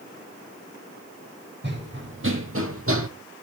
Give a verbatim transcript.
(no speech)